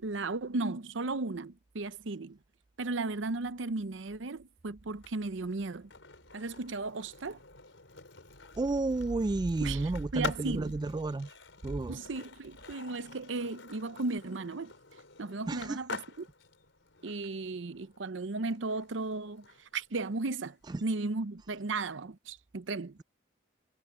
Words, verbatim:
La, u- no, solo una, fui a cine, pero la verdad no la terminé de ver, fue porque me dio miedo. ¿Has escuchado Hostal? Uy, no me Fui gustan a las películas cine. de terror. Uh, Sí, fui- fui- no es que eh, iba con mi hermana, bueno, nos fuimos con mi hermana para cine y, y cuando en un momento u otro, "Ay, veamos esa, ni vimos re- nada, vamos, entremos.